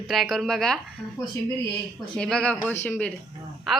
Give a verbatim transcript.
Try करून बघा. कोशिंबीर हे बघा कोशिंबीर.